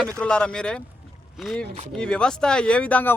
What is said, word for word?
మిత్రులారా మీరే ఈ ఈ వ్యవస్థ ఏ విధంగా